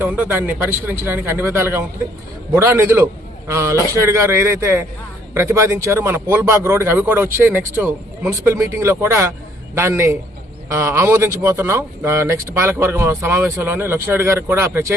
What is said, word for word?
ఉందో దాన్ని పరిష్కరించడానికి అన్ని విధాలుగా ఉంటుంది. బుడా నిధులు లక్ష్మణరెడ్డి గారు ఏదైతే ప్రతిపాదించారో మన పోల్బాగ్ రోడ్కి అవి కూడా వచ్చాయి. నెక్స్ట్ మున్సిపల్ మీటింగ్ లో కూడా దాన్ని ఆమోదించబోతున్నాం. నెక్స్ట్ పాలకవర్గం సమావేశంలోనే లక్ష్మణరెడ్డి గారికి కూడా ప్రత్యేక